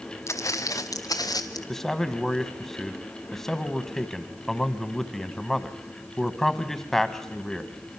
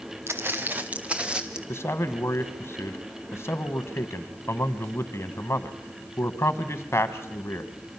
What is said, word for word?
The savage warriors pursued, as several were taken, among them Lippe and her mother, who were promptly dispatched to the rear.